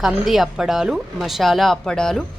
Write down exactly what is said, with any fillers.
కంది అప్పడాలు, మసాలా అప్పడాలు,